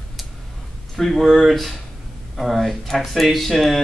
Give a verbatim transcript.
Three words. All right, taxation.